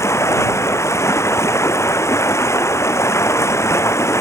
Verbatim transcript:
(no speech)